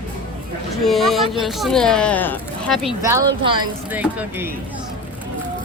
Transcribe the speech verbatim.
Ginger snap. Happy Valentine's Day cookies.